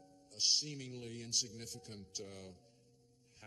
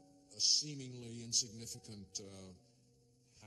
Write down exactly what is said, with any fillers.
a seemingly insignificant uh,